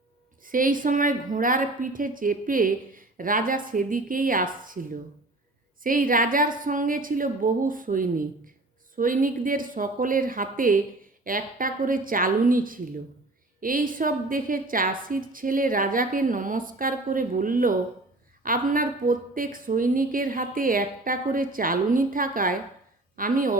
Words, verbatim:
সেই সময় ঘোড়ার পিঠে চেপে রাজা সেদিকেই আসছিল। সেই রাজার সঙ্গে ছিল বহু সৈনিক। সৈনিকদের সকলের হাতে একটা করে চালুনি ছিল। এই সব দেখে চাষির ছেলে রাজাকে নমস্কার করে বলল, আপনার প্রত্যেক সৈনিকের হাতে একটা করে চালুনি থাকায় আমি